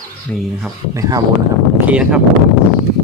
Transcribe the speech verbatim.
นี่นะครับในห้าโวลต์นะครับโอเคนะครับ